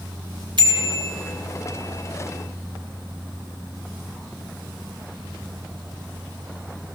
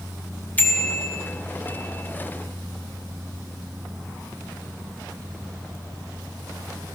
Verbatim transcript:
(no speech)